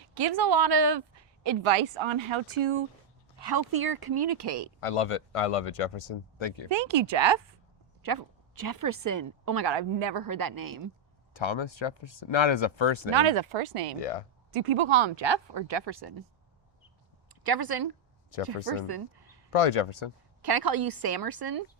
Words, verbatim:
gives a lot of advice on how to healthier communicate. I love it. I love it, Jefferson. Thank you. Thank you, Jeff. Jeff Jefferson. Oh my God, I've never heard that name. Thomas Jefferson? Not as a first name. Not as a first name. Yeah. Do people call him Jeff or Jefferson? Jefferson. Jefferson. Jefferson. Probably Jefferson. Can I call you Samerson?